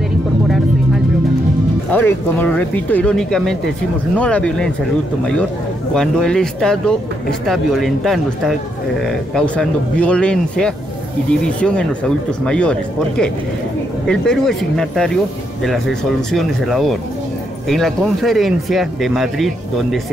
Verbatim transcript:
incorporarse al programa. Ahora, como lo repito, irónicamente decimos no a la violencia al adulto mayor cuando el Estado está violentando, está eh, causando violencia y división en los adultos mayores. ¿Por qué? El Perú es signatario de las resoluciones de la ONU. En la conferencia de Madrid, donde se